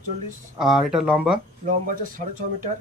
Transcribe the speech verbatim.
চল্লিশ। আর এটা লম্বা লম্বা হচ্ছে সাড়ে ছ মিটার।